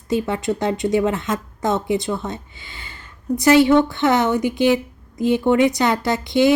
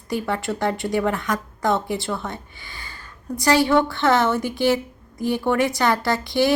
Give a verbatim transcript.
বুঝতেই পারছো তার যদি আবার হাতটা অকেজো হয়। যাই হোক ওইদিকে ইয়ে করে চাটা খেয়ে